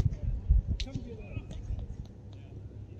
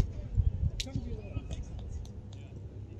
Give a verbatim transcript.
Çok bir